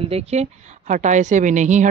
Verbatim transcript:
देखिए हटा ऐसे भी नहीं हटा।